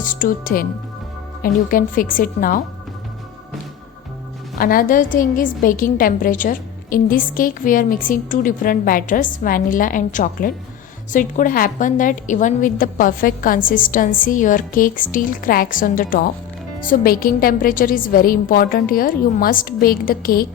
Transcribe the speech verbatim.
it's too thin, and you can fix it now. Another thing is baking temperature. In this cake we are mixing two different batters, vanilla and chocolate. So it could happen that even with the perfect consistency, your cake still cracks on the top. So baking temperature is very important here. You must bake the cake